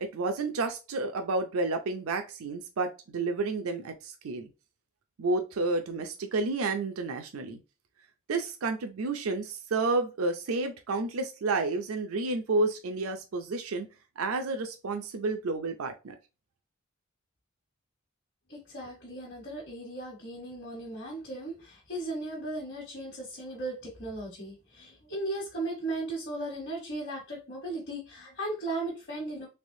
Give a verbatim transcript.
It wasn't just uh, about developing vaccines, but delivering them at scale, both uh, domestically and internationally. This contribution served, uh, saved countless lives and reinforced India's position as a responsible global partner. Exactly, another area gaining momentum is renewable energy and sustainable technology. India's commitment to solar energy, electric mobility, and climate friendly